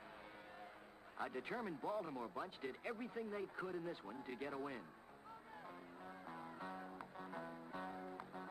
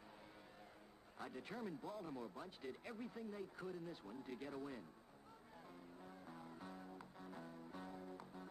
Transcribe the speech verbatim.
A determined Baltimore bunch did everything they could in this one to get a win.